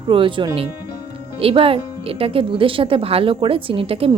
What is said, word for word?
প্রয়োজন নেই। এবার এটাকে দুধের সাথে ভালো করে চিনিটাকে